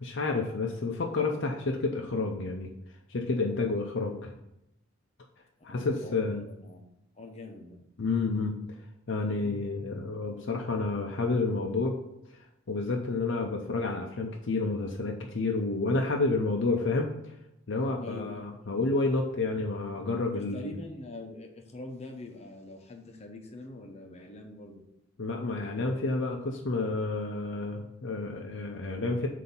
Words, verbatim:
مش عارف، بس بفكر افتح شركة اخراج يعني، شركة انتاج واخراج. طب حاسس. حوار جامد اه. حوار جامد ده. امم يعني آه، بصراحة انا حابب الموضوع، وبالذات ان انا بتفرج على افلام كتير ومسلسلات كتير، و- وانا حابب الموضوع، فاهم؟ اللي هو ايوه ايوه. ف- فاقول واي نوت يعني، ما اجرب بس ال... تقريبا آه، اخراج ده بيبقى لو حد خريج سينما ولا اعلام برضو؟ لا، ما اعلام فيها بقى قسم آه، آه، آه، اعلام فيها